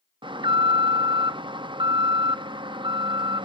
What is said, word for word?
(no speech)